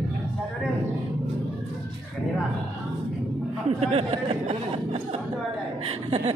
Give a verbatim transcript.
Ganira.